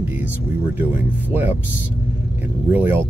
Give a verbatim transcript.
we were doing flips and really all